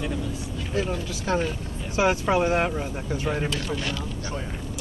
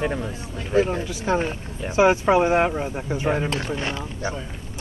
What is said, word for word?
Right I'm just kind of, yeah. So it's probably that road that goes yeah. right in between the mountains. Yeah.